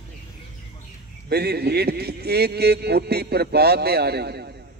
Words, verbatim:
मेरी रीढ़ की एक एक गोटी पर बाह में आ रही है।